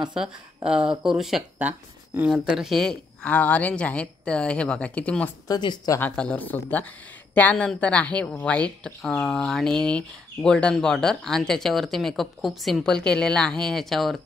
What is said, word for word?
असं करू शकता। तर हे ऑरेंज आहेत, हे बघा किती मस्त दिसतो हा कलरसुद्धा। त्यानंतर आहे व्हाईट आणि गोल्डन बॉर्डर आणि त्याच्यावरती मेकअप खूप सिंपल केलेला आहे। ह्याच्यावर